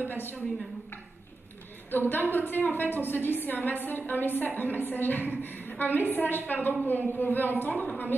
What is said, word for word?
pas sur lui-même. Donc d'un côté, en fait, on se dit c'est un, un message, un message, un message, pardon, qu'on qu'on veut entendre, un